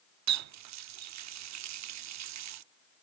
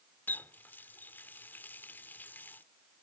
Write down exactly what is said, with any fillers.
(no speech)